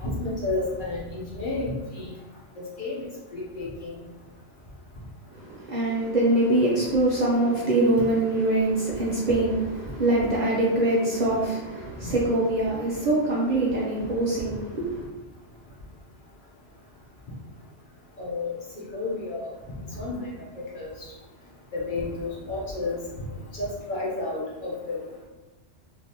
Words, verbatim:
As much as an engineering feat, the scale is breathtaking. And then maybe explore some of the Roman ruins in Spain, like the aqueducts of Segovia, is so complete and imposing. Or Segovia is on my bucket list. The way those watches just rise out of the